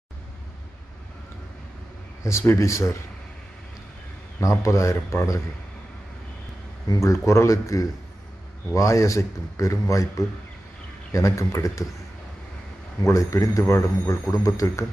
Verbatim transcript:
SPB sir, நாற்பதாயிரம் பாடல்கள். உங்கள் குரலுக்கு வாயசைக்கும் பெரும் வாய்ப்பு எனக்கும் கிடைத்தது. உங்களை பிரிந்து வாடும் உங்கள் குடும்பத்திற்கும்